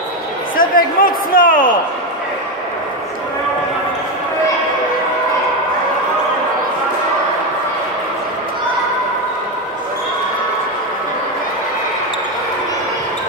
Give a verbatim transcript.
Sebek, mocno!